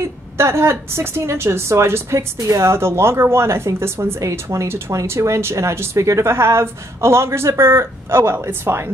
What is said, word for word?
that had sixteen inches, so I just picked the uh, the longer one. I think this one's a twenty to twenty-two inch, and I just figured if I have a longer zipper, oh well, it's fine.